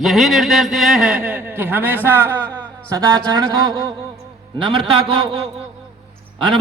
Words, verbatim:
यही निर्देश दिए हैं कि हमेशा सदाचरण को, नम्रता को,